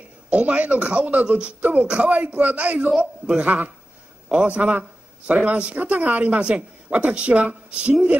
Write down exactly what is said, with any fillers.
お前の顔などちっとも可愛くはないぞ。ブハ、王様、それは仕方がありません。私はシンデレラ